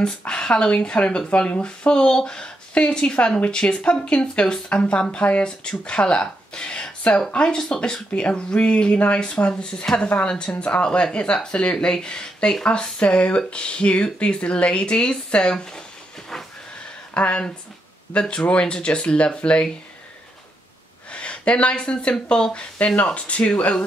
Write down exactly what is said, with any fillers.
Halloween Colouring Book Volume four, thirty Fun Witches, Pumpkins, Ghosts and Vampires to Colour. So I just thought this would be a really nice one. This is Heather Valentin's artwork. It's absolutely, they are so cute, these little ladies. So, and the drawings are just lovely. They're nice and simple. They're not too over